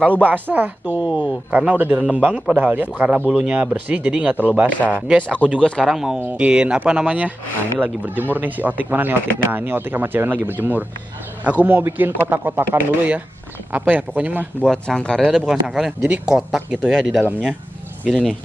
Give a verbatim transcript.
terlalu basah tuh, karena udah direndam banget padahal ya. Karena bulunya bersih jadi nggak terlalu basah. Guys, aku juga sekarang mau bikin apa namanya? Nah, ini lagi berjemur nih si Otik. Mana nih Otiknya? Ini Otik sama cewek lagi berjemur. Aku mau bikin kotak-kotakan dulu ya. Apa ya pokoknya mah buat sangkarnya, ada bukan sangkarnya. Jadi kotak gitu ya di dalamnya. Gini nih.